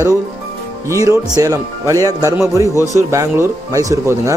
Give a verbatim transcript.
கரூர், ஈரோடு, சேலம் வழியாக தருமபுரி, ஹோசூர், பெங்களூர், மைசூர் போகுதுங்க.